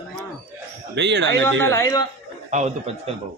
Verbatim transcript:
వెయ్యి ఐదు వందలు పచ్చికలు బాబు